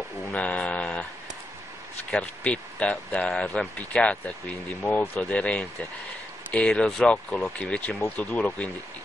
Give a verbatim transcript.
una scarpetta da arrampicata, quindi molto aderente, e lo zoccolo che invece è molto duro, quindi